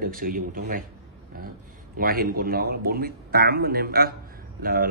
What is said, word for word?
được sử dụng trong này. Đó. Ngoại hình của nó là bốn mươi tám anh em, à, là